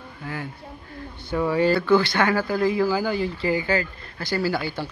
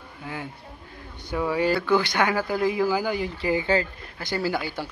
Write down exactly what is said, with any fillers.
Ayan. So, eh, nagkusa na tuloy yung ano, yung checkered. Kasi may nakitang